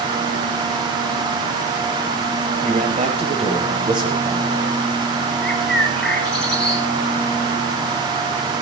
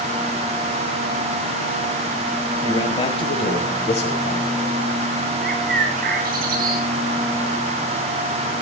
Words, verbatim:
Il y a un pacto que todo, questo è il fatto.